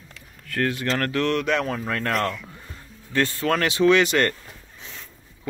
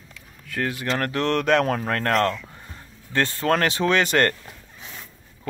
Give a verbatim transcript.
She's gonna do that one right now. This one is, who is it?